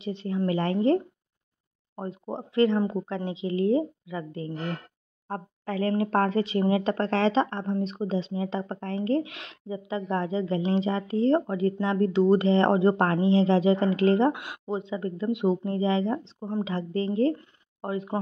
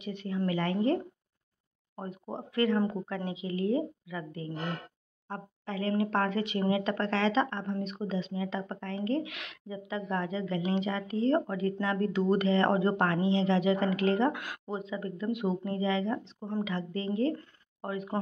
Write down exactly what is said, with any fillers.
अच्छे से हम मिलाएंगे और इसको फिर हम कुक करने के लिए रख देंगे। अब पहले हमने पाँच से छः मिनट तक पकाया था, अब हम इसको दस मिनट तक पकाएंगे जब तक गाजर गल नहीं जाती है और जितना भी दूध है और जो पानी है गाजर का निकलेगा वो सब एकदम सूख नहीं जाएगा। इसको हम ढक देंगे और इसको